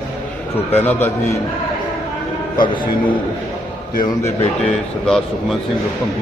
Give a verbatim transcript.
ਸੋ ਪਹਿਲਾਂ ਤਾਂ ਜੀ ਭਗਤ ਸਿੰਘ ਨੂੰ ਤੇ ਉਹਨਾਂ ਦੇ ਬੇਟੇ ਸਰਦਾਰ ਸੁਖਮਨ ਸਿੰਘ